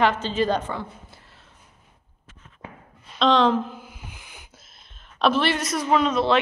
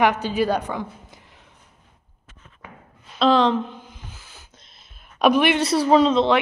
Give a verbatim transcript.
have to do that from. Um, I believe this is one of the light